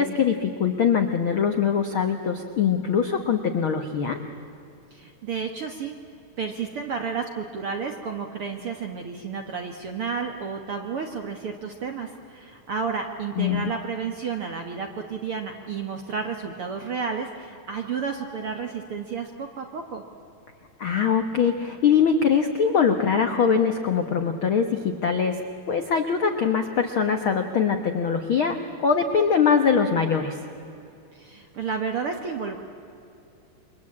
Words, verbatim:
que dificulten mantener los nuevos hábitos incluso con tecnología? De hecho, sí. Persisten barreras culturales como creencias en medicina tradicional o tabúes sobre ciertos temas. Ahora, integrar la prevención a la vida cotidiana y mostrar resultados reales ayuda a superar resistencias poco a poco. Ah, ok. Y dime, ¿crees que involucrar a jóvenes como promotores digitales pues ayuda a que más personas adopten la tecnología o depende más de los mayores? Pues la verdad es que involucrar